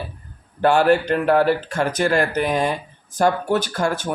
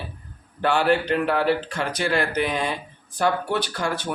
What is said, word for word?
direct indirect खर्चे रहते हैं, सब कुछ खर्च